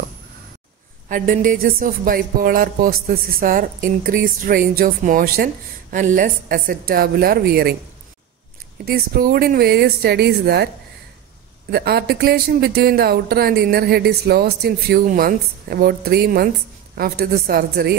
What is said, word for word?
Advantages of bipolar prosthesis are increased range of motion and less acetabular wearing. It is proved in various studies that the articulation between the outer and inner head is lost in few months, about three months after the surgery,